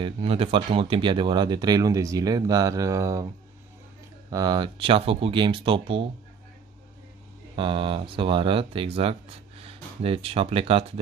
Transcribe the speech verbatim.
nu de foarte mult timp, e adevărat, de trei luni de zile, dar uh, uh, ce a făcut GameStop-ul, uh, să vă arăt exact. Deci a plecat de